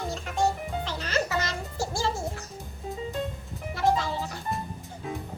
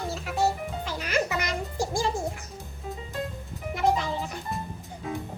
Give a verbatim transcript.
ตรงนี้นะคะเต้ใส่น้ำประมาณสิบวินาทีค่ะน่าไปใจเลยนะคะ